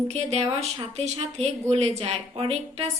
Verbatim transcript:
মুখে দেওয়ার সাথে সাথে গলে যায়, অনেকটা